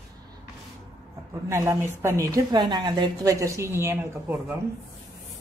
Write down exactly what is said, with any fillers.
அப்புறம் நல்லா மிக்ஸ் பண்ணிட்டு அப்புறம் நாங்கள் அந்த எடுத்து வச்ச சீனியை அதுக்கு போடுறோம்.